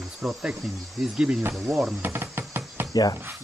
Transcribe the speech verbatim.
He's protecting you. He's giving you the warning. Yeah.